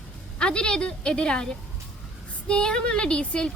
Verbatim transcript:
അതിനേത് എതിരാര്? സ്നേഹമുള്ള ഡി സിയിൽ